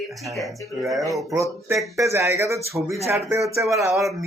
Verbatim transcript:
ঠিক আছে প্রত্যেকটা জায়গাতে ছবি ছাড়তে হচ্ছে আবার আমার